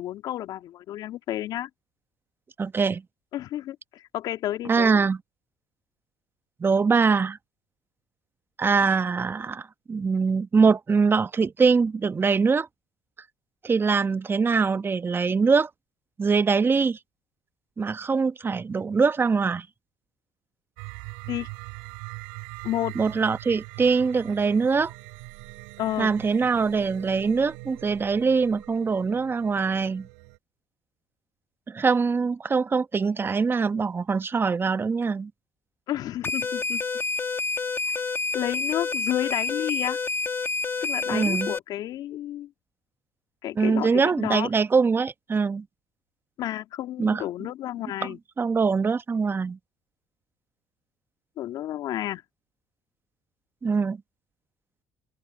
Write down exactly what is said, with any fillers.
bốn câu là bà phải mời tôi đi ăn buffet đấy nhá. Ok. Ok, tới đi, tới đi. À, đố bà. À, ừm, một lọ thủy tinh đựng đầy nước thì làm thế nào để lấy nước dưới đáy ly mà không phải đổ nước ra ngoài? Gì? Một Một lọ thủy tinh đựng đầy nước, ờ làm thế nào để lấy nước dưới đáy ly mà không đổ nước ra ngoài? Không, không, không tính cái mà bỏ hòn sỏi vào đâu nha. lấy nước dưới đáy ly á, tức là đáy Ừ, của cái cái ừ, cái lọ dưới thủy nước tinh đáy đó đáy cùng ấy. Ừ, mà không mà đổ nước ra ngoài. không đổ nước ra ngoài. Đổ nước ra ngoài à? Ừ.